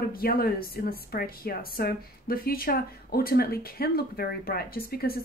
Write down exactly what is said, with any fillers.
of yellows in the spread here. So the future ultimately can look very bright just because it's